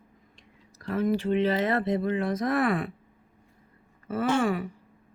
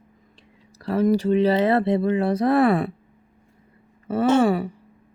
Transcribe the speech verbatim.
가은이 졸려요? 배불러서? 어.